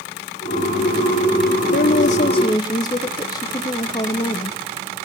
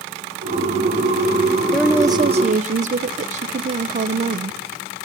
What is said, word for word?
There are no associations with a picture could now call them on.